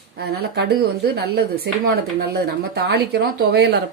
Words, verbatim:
அதனால கடுகு வந்து நல்லது, செரிமானத்துக்கு நல்லது. நம்ம தாளிக்கிறோம், துவையல் அரைப்போம்.